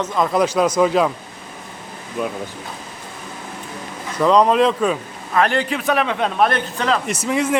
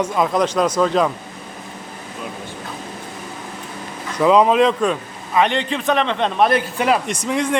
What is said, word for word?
Arkadaşlara soracağım. Bu arkadaşlar. Selamünaleyküm. Aleykümselam efendim. Aleykümselam. İsminiz ne?